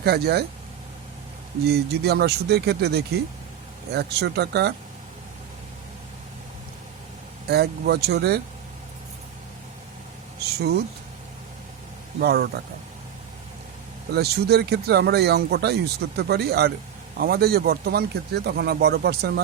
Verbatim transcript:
দেখা যায় যে যদি আমরা সুদের ক্ষেত্রে দেখি একশো টাকার এক বছরের সুদ বারো টাকা, তাহলে সুদের ক্ষেত্রে আমরা এই অঙ্কটা ইউজ করতে পারি। আর আমাদের যে বর্তমান ক্ষেত্রে তখন বারো পার্সেন্ট